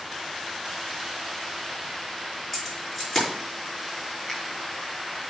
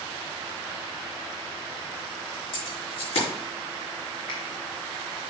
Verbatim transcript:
(no speech)